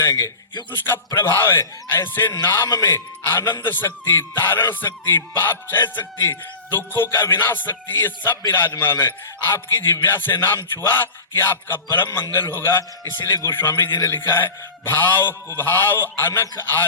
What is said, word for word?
जाएंगे, क्योंकि उसका प्रभाव है। ऐसे नाम में आनंद शक्ति, तारण शक्ति, पाप क्षय शक्ति, दुखों का विनाश शक्ति, ये सब विराजमान है। आपकी जिह्वा से नाम छुआ कि आपका परम मंगल होगा। इसीलिए गोस्वामी जी ने लिखा है, भाव कुभाव अनख